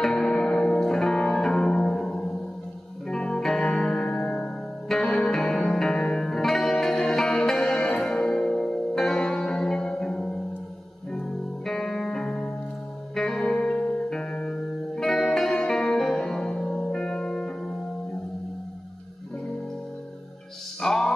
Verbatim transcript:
Oh